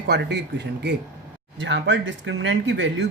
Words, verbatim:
quadratic equation के, जहाँ पर डिस्क्रिमिनेंट की वैल्यू